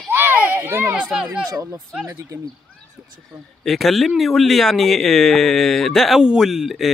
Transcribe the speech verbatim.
ودايما مستمرين ان شاء الله في النادي الجميل. شكرا. كلمني قول لي يعني ده اول